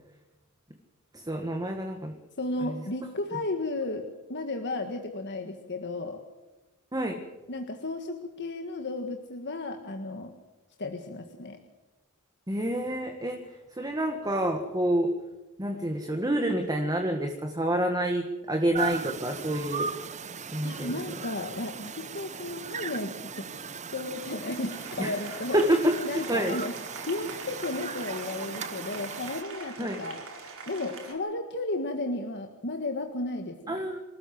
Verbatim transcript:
ちょっと名前がなんか、そのビッグファイブまでは出てこないですけど、はい。なんか草食系の動物はあの来たりしますね。えー、え、それなんか、こう、なんて言うんでしょう、ルールみたいになるんですか？触らない、あげないとか、そういう、なんて言うんでしょう。なんか、私はその海外って適当にないんですけれども、なんかあの、気をつけてねとは言われるけど、触るなとか、はい。でも触る距離までには、までは来ないですあね。あ、